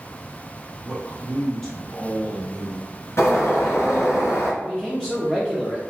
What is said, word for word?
what clue to all anew. It became so regular at